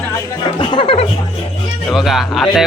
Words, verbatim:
बघा आता